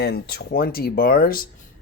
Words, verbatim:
and twenty bars.